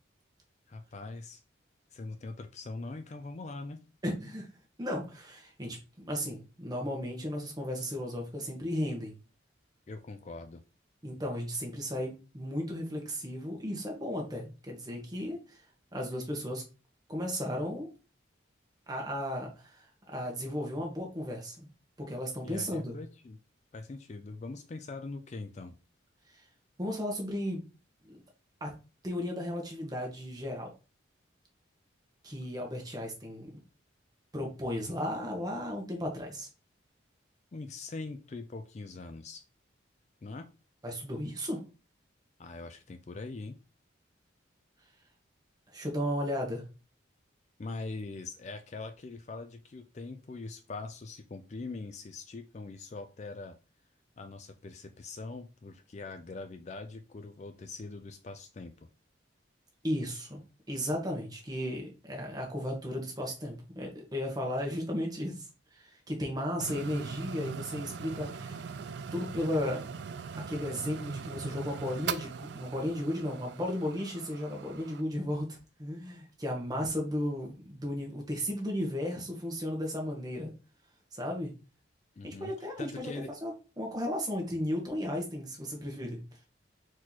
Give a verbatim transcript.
Rapaz, você não tem outra opção não, então vamos lá, né? Não. A gente, assim, normalmente nossas conversas filosóficas sempre rendem. Eu concordo. Então, a gente sempre sai muito reflexivo e isso é bom até. Quer dizer que as duas pessoas começaram a, a, a desenvolver uma boa conversa, porque elas estão E a pensando. refletir. Faz sentido. Vamos pensar no que então? Vamos falar sobre a teoria da relatividade geral, que Albert Einstein propôs lá, lá um tempo atrás. Uns cento e pouquinhos anos, não é? Faz tudo isso? Ah, eu acho que tem por aí, hein? Deixa eu dar uma olhada. Mas é aquela que ele fala de que o tempo e o espaço se comprimem, se esticam, e isso altera a nossa percepção, porque a gravidade curva o tecido do espaço-tempo. Isso, exatamente, que é a curvatura do espaço-tempo. É, Eu ia falar justamente isso. Que tem massa e energia, e você explica tudo pela aquele exemplo de que você joga uma bolinha de, gu- uma bolinha de gude, não, uma bola de boliche e você joga a bolinha de gude em volta. Que a massa do, do, uni- o tecido do universo funciona dessa maneira, sabe? A gente pode Uhum. até, a gente Tanto pode que até ele, fazer uma, uma correlação entre Newton e Einstein, se você preferir.